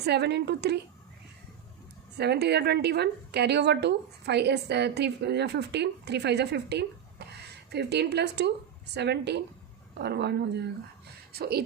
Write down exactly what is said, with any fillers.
seven into three. seven three is twenty-one. Carry over two. five is uh, three is fifteen. three five is fifteen. fifteen plus two seventeen और one हो जाएगा. So